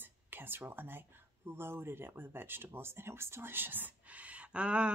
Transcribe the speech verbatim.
casserole, and I loaded it with vegetables, and it was delicious. Uh,